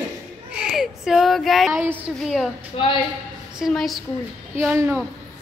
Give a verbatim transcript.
So guys, I used to be here. Why? This is my school. You all know.